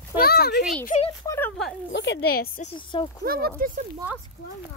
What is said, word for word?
plant Mom, some trees. Tree in front of us. Look at this. This is so cool. Mom, look, there's some moss growing on.